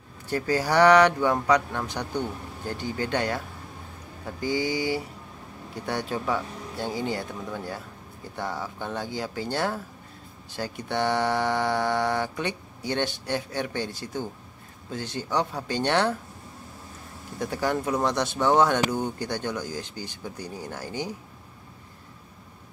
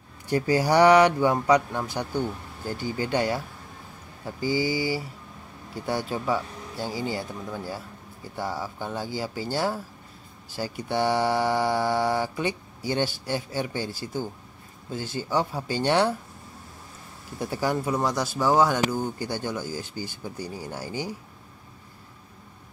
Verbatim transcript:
C P H dua empat enam satu. Jadi beda ya. Tapi kita coba yang ini ya teman-teman ya. Kita off-kan lagi H P-nya. Bisa kita klik erase F R P di situ. Posisi off H P-nya. Kita tekan volume atas bawah, lalu kita colok U S B seperti ini. Nah, ini